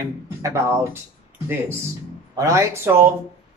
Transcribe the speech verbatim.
about this. All right, so